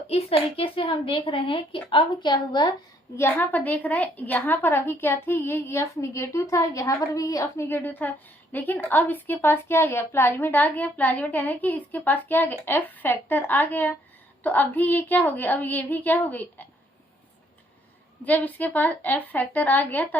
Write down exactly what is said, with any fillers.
इस तरीके से हम देख रहे हैं कि अब क्या हुआ, यहाँ पर देख रहे हैं, यहाँ पर अभी क्या थी, ये एफ निगेटिव था, यहाँ पर भी ये एफ निगेटिव था, लेकिन अब इसके पास क्या आ गया, प्लाज्मिड आ गया। प्लाज्मिड यानी कि इसके पास क्या आ गया, एफ फैक्टर आ गया। तो अभी ये क्या हो गया, अब ये भी क्या हो गई, जब इसके पास एफ फैक्टर आ गया तब